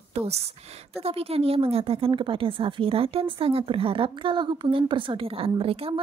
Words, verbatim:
putus. Tetapi Dania mengatakan kepada Safira dan sangat berharap kalau hubungan persaudaraan mereka